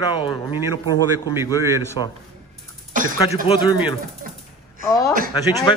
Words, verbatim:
Um menino pra um rolê comigo, eu e ele só. Você ficar de boa dormindo. Oh, a gente vai